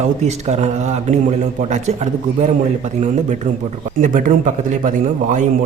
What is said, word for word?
South east corner அக்னி மூலையில் போட்டாச்சு. அடுத்து குபேர மூலையில் பார்த்தீங்கன்னா வந்து பெட்ரூம் போட்டிருக்கோம். இந்த பெட்ரூம் பக்கத்துலேயே பார்த்தீங்கன்னா வாயு